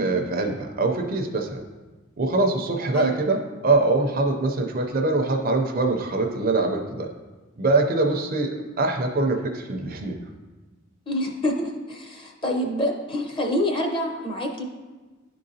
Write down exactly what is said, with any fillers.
في علبة أو في كيس مثلًا، وخلاص الصبح بقى أيوه. كده آه، أقوم حاطط مثلًا شوية لبن وحاطط عليهم شوية من الخليط اللي أنا عملته ده، بقى كده بُصّي أحلى corn flakes في الدنيا. طيب خلّيني أرجع معاك